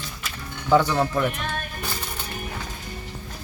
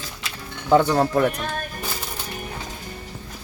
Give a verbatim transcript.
Bardzo wam polecam.